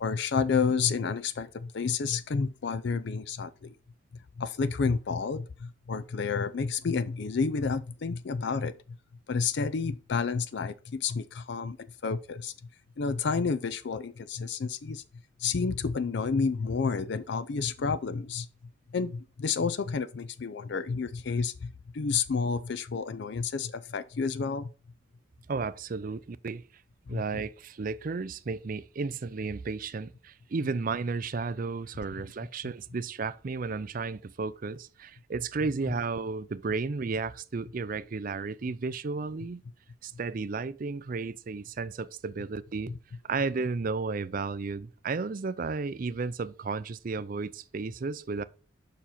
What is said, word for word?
or shadows in unexpected places can bother me subtly. A flickering bulb or glare makes me uneasy without thinking about it, but a steady, balanced light keeps me calm and focused. You know, tiny visual inconsistencies seem to annoy me more than obvious problems. And this also kind of makes me wonder, in your case, do small visual annoyances affect you as well? Oh, absolutely. Like flickers make me instantly impatient. Even minor shadows or reflections distract me when I'm trying to focus. It's crazy how the brain reacts to irregularity visually. Steady lighting creates a sense of stability I didn't know I valued. I noticed that I even subconsciously avoid spaces without